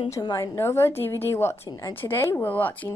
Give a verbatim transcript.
To my Nova D V D watching, and today we're watching